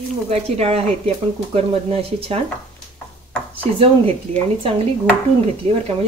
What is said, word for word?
ही मुगाची डाळ आहे ती आपण कुकरमधनं अशी छान शिजवून घेतली आणि चांगली घोटून घेतली बरं का. म्हणजे